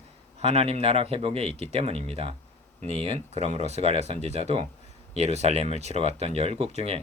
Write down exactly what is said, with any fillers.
하나님 나라 회복에 있기 때문입니다. 니은 그러므로 스가랴 선지자도 예루살렘을 치러 왔던 열국 중에